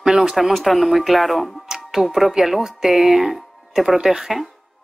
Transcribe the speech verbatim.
me lo estás mostrando muy claro. Tu propia luz te, te protege